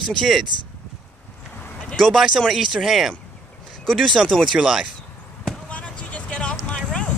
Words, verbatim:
some kids. Go buy someone an Easter ham. Go do something with your life. Well, why don't you just get off my road?